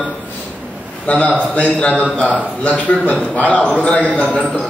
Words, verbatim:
ನನ್ನ ಸ್ನೇಹಿತರಾದಂಥ ಲಕ್ಷ್ಮೀಪತಿ, ಬಹಳ ಹುಡುಗರಾಗಿದ್ದ ಗಂಟು